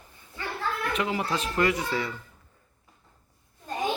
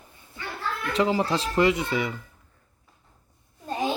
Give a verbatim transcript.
잠깐만 다시 보여주세요. 네.